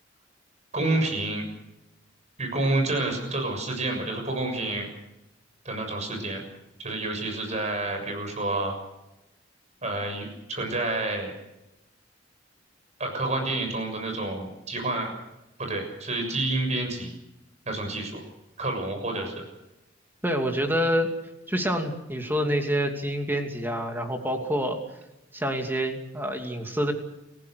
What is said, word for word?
公平与公正这种事件吧，就是不公平的那种事件，就是尤其是在比如说呃存在呃科幻电影中的那种疾患，不对，是基因编辑那种技术，克隆或者是对，我觉得就像你说的那些基因编辑啊，然后包括像一些呃隐私的